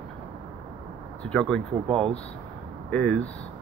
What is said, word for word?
to juggling four balls is